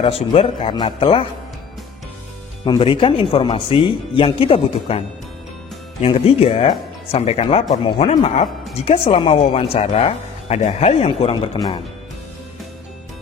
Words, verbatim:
narasumber karena telah memberikan informasi yang kita butuhkan. Yang ketiga, sampaikanlah permohonan maaf jika selama wawancara ada hal yang kurang berkenan.